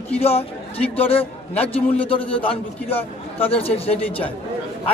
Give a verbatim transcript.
বিক্রি হয় ঠিক দরে ন্যায্য মূল্য দরে যে ধান বিক্রি হয় তাদের সেটাই চায়।